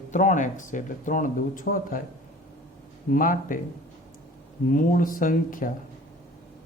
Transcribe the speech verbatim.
ત્રણ એક્સ છે એટલે ત્રણ દુ છ થાય. માટે મૂળ સંખ્યા